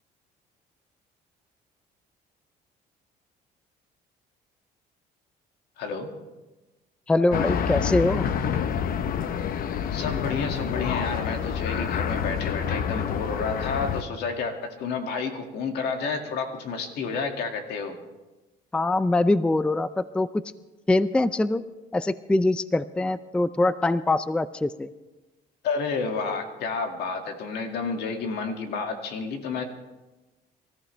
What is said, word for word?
Hello. Hello भाई, कैसे हो? सब बढ़िया सब बढ़िया यार। मैं तो जो है कि घर में बैठे बैठे एकदम बोर हो रहा था, तो सोचा कि आज क्यों ना भाई को फोन करा जाए, थोड़ा कुछ मस्ती हो जाए। क्या कहते हो? हाँ, मैं भी बोर हो रहा था तो कुछ खेलते हैं, चलो। ऐसे क्विज विज करते हैं तो थोड़ा टाइम पास होगा अच्छे से। अरे वाह, क्या बात है! तुमने एकदम जो है कि मन की बात छीन ली। तो मैं